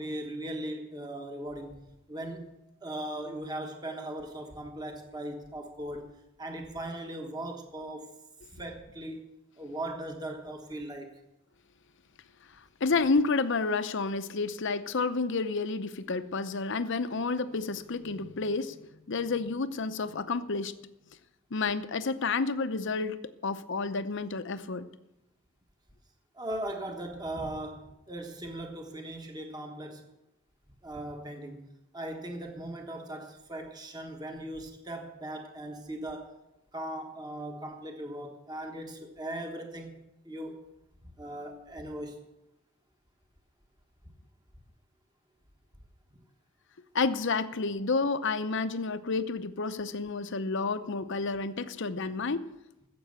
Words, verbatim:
be really uh, rewarding when uh, you have spent hours of complex price of code and it finally works perfectly. What does that uh, feel like? It's an incredible rush, honestly. It's like solving a really difficult puzzle, and when all the pieces click into place, there is a huge sense of accomplishment. It's a tangible result of all that mental effort. Uh, I got that. Uh, it's similar to finish a complex uh, painting. I think that moment of satisfaction when you step back and see the com- uh, completed work, and it's everything you uh, anyways. Exactly, though I imagine your creativity process involves a lot more color and texture than mine.